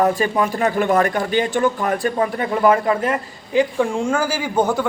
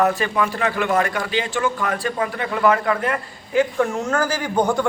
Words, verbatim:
ਖਾਲਸੇ ਪੰਥ ਨਾਲ ਖਿਲਵਾੜ ਕਰਦੇ ਆ। ਚਲੋ ਖਾਲਸੇ ਪੰਥ ਨਾਲ ਖਿਲਵਾੜ ਕਰਦੇ ਆ, ਇਹ ਕਾਨੂੰਨਾਂ ਦੇ ਵੀ ਬਹੁਤ